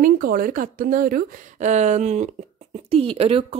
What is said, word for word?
call ഒരു കത്തുന്ന ഒരു തീ ഒരു